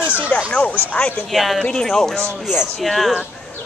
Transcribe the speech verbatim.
see that nose. I think yeah, you have a pretty, pretty nose. nose. Yes, you yeah. do.